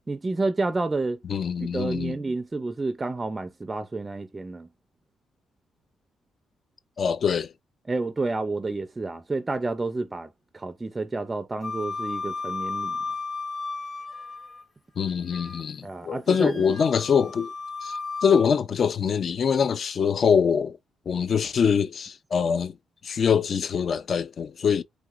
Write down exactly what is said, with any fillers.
你机车驾照的取得年龄是不是刚好满十八岁那一天呢？哦，对。哎，我对啊，我的也是啊，所以大家都是把考机车驾照当作是一个成年礼嘛。嗯嗯嗯。啊啊！但是我那个时候不，但是我那个不叫成年礼，因为那个时候我们就是呃需要机车来代步，所以